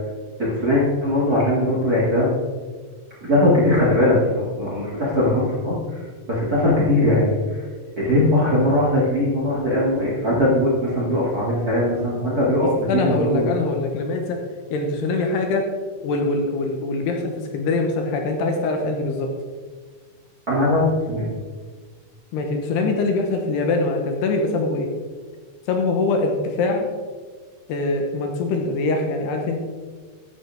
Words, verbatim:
تليفونات برضه عشان برضه يعني ده بيحصل كتير، خلي بالك مش بتحصل بمصر خالص بس بتحصل كتير يعني. اللي البحر مرة واحدة تلاقيه مرة واحدة قام وقف، فأنت بتقول مثلا بيقف عامل ساعات مثلا فأنت بيقف. انا هقول لك انا هقول لك لما انسى ان التسونامي حاجه وال وال وال واللي بيحصل في اسكندريه مثلا حاجه، انت عايز تعرف انهي بالظبط؟ أنا عايز أعرف التسونامي. ماشي، التسونامي ده اللي بيحصل في اليابان وهكذا، ده بيبقى سببه ايه؟ سببه هو ارتفاع آه، منسوب الرياح، يعني عارف انت